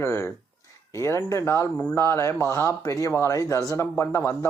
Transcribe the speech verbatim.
இரண்டு நாள் முன்னால மகா பெரியவாளை தரிசனம் பண்ண வந்த